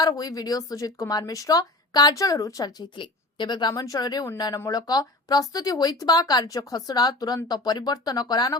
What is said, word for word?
ହୁଇ video Sujit Kumar Mishra କାର୍ଯ୍ୟାଳୟରୁ ଚାଲିଯାଇଥିଲେ। ତେବେ ଗ୍ରାମାଞ୍ଚଳରେ ଉନ୍ନୟନମୂଳକ ପ୍ରସ୍ତୁତି ହୋଇଥିବା କାର୍ଯ୍ୟ ଖସଡ଼ା ତୁରନ୍ତ ପରିବର୍ତ୍ତନ କରାନ